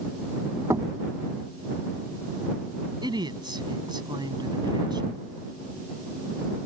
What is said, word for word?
"Idiots!" exclaimed the Professor.